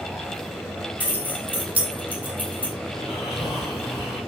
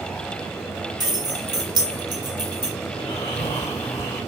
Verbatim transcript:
(no speech)